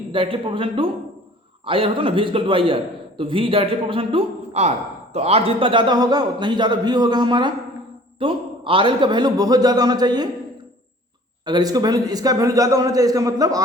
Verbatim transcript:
Directly proportional to I R होता है ना, we equal to I R, तो we directly proportional to are, तो आर जितना ज़्यादा होगा उतना ही ज़्यादा वी होगा हमारा। तो आर एल का वैल्यू बहुत ज़्यादा होना चाहिए, अगर इसको वैल्यू इसका वैल्यू ज़्यादा होना चाहिए, इसका मतलब